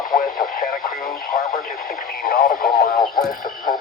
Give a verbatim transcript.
West of Santa Cruz Harbor, just sixteen nautical miles west of